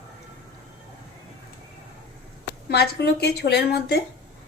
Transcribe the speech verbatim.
মাছগুলোকে ঝোলের মধ্যে